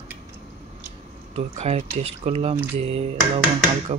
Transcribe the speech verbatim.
তো খায় টেস্ট করলাম যে লবণ হালকা